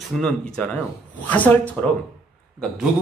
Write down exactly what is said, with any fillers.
주는 있잖아요. 화살처럼. 그러니까 누구